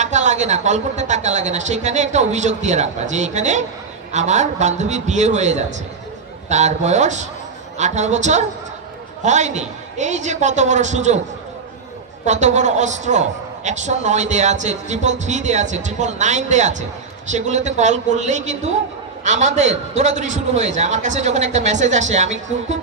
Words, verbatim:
টাকা লাগে না, কল করতে টাকা লাগে না, সেখানে একটা অভিযোগ দিয়ে রাখবা যে এখানে আমার বান্ধবীর বিয়ে হয়ে যাচ্ছে, তার বয়স আঠারো বছর হয়নি। এই যে কত বড় সুযোগ, কত বড় অস্ত্র, একশো নয় দেয়া আছে, ট্রিপল থ্রি দেয়া আছে, ট্রিপল নাইন দেয়া আছে, সেগুলোতে কল করলেই কিন্তু আমাদের দৌড়াদৌড়ি শুরু হয়ে যায়। আমার কাছে যখন একটা মেসেজ আসে আমি খুব